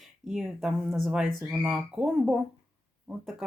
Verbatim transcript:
І там називається вона комбо. От така